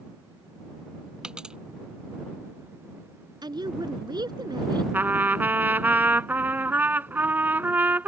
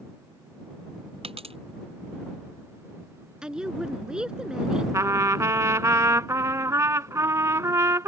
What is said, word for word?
And you wouldn't leave them any.